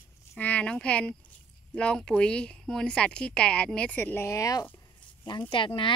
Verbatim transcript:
อ่าน้องแพนลองปุ๋ยมูลสัตว์ขี้ไก่อัดเม็ดเสร็จแล้วหลังจากนั้น